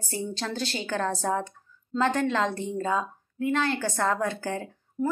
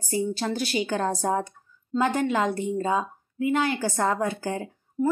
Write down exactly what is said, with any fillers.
Singh, Chandrashekhar Azad, Madan Lal ಧೀಂಗ್ರಾ, Vinayaka Savarkar